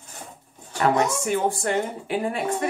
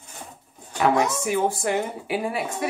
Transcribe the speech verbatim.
And we'll see you all soon in the next video.